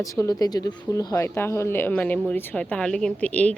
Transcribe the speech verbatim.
গাছগুলোতে যদি ফুল হয় তাহলে মানে মরিচ হয় তাহলে কিন্তু এই